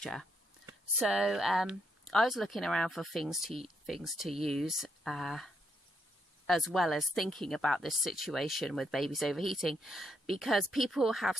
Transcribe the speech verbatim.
texture. So um, I was looking around for things to things to use, uh, as well as thinking about this situation with babies overheating, because people have